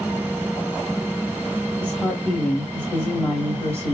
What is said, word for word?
Start beating. Squeezing nine and proceed.